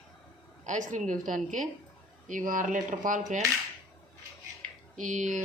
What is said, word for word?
Ice cream దూకడానికి. ఇగో అర litre పాలు friends. ఈ